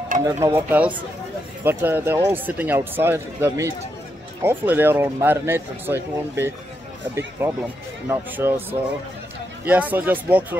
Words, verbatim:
I don't know what else, but uh, they're all sitting outside the meat. Hopefully they're all marinated, so it won't be a big problem. Not sure. So yeah, so just walk through.